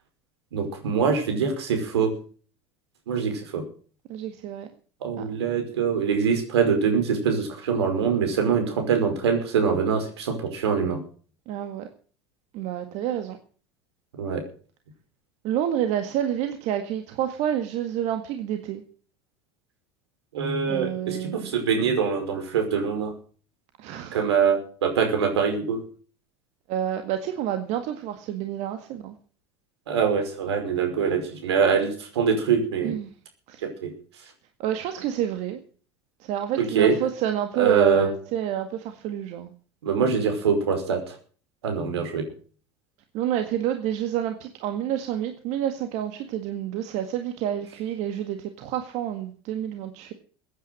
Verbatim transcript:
Donc moi, je vais dire que c'est faux. Moi, je dis que c'est faux. Je dis que c'est vrai. Oh, Ah. let's go. Il existe près de deux mille espèces de scorpions dans le monde, mais seulement une trentaine d'entre elles possèdent un venin assez puissant pour tuer un humain. Ah ouais. Bah, t'avais raison. Ouais. Londres est la seule ville qui a accueilli trois fois les Jeux Olympiques d'été. Euh, est-ce qu'ils Euh... peuvent se baigner dans, dans le fleuve de Londres? Comme à... Bah, pas comme à Paris, du coup. euh, Bah, tu sais qu'on va bientôt pouvoir se baigner là, c'est non? Ah ouais, c'est vrai, Nidalgo, elle a dit. Mais elle dit tout le temps des trucs, mais capté. Euh, je pense que c'est vrai. Ça, en fait, Ok. l'info sonne un peu, euh, Euh... tu sais, un peu farfelu, genre. Bah, moi, je vais dire faux pour la stat. Ah non, bien joué. Londres a été l'hôte des Jeux Olympiques en mille neuf cent huit, mille neuf cent quarante-huit et deux mille douze. C'est la seule ville qui a accueilli les Jeux d'été trois fois en deux mille vingt-huit.